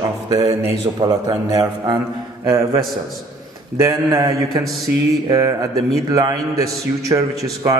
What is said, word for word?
of the nasopalatine nerve and uh, vessels. Then uh, you can see uh, at the midline the suture which is called